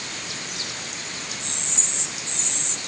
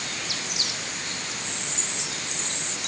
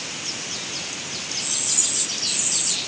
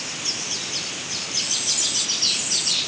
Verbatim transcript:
(no speech)